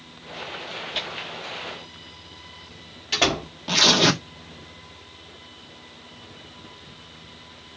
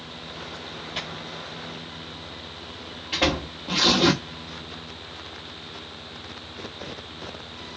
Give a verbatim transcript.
(no speech)